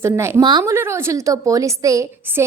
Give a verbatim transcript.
మామూలు రోజులతో పోలిస్తే